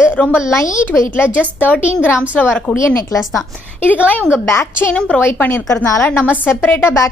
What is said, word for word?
ரொம்ப light வெயிட்ல just thirteen கிராம்ஸ்ல வரக்கூடிய necklace தான். இதுக்கெல்லாம் இவங்க பேக் செயினும் ப்ரொவைட் பண்ணியிருக்கிறதுனால நம்ம செப்பரேட்டா பேக்